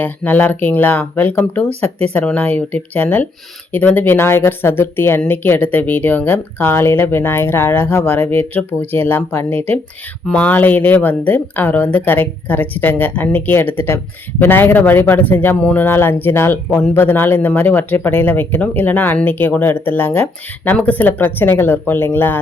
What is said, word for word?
நல்லா இருக்கீங்களா? Welcome to Sakthi Saravana YouTube channel. இது வந்து விநாயகர் சதுர்த்தி அன்னைக்கு எடுத்த வீடியோங்க. காலையில் விநாயகர் அழகாக வரவேற்று பூஜையெல்லாம் பண்ணிவிட்டு மாலையிலே வந்து அவரை வந்து கரை கரைச்சிட்டேங்க. அன்றைக்கே எடுத்துட்டேன். விநாயகரை வழிபாடு செஞ்சால் மூணு நாள் அஞ்சு நாள் ஒன்பது நாள் இந்த மாதிரி ஒற்றைப்படையில் வைக்கணும், இல்லைனா அன்றைக்கே கூட எடுத்துடலாங்க. நமக்கு சில பிரச்சனைகள் இருக்கும் இல்லைங்களா,